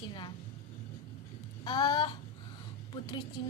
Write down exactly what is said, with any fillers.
Cina. Ah, uh, Putri Cina.